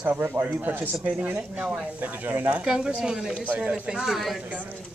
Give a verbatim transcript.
Rep, are you participating in it? No, I'm not. Thank you, You're not? Congresswoman, I just want to thank you for coming.